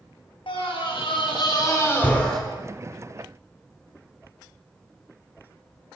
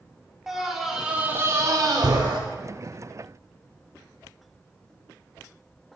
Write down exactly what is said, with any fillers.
(no speech)